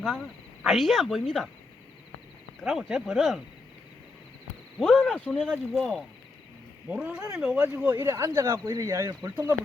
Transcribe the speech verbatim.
아예 안 보입니다. 그러고 제 벌은 워낙 순해가지고 모르는 사람이 오가지고 이래 앉아갖고 이래 이야기를 벌통과